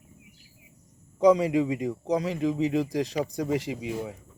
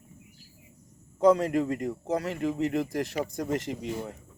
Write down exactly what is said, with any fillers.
Comedy video comedy ভিডিওতে সবচেয়ে বেশি ভিউ হয়।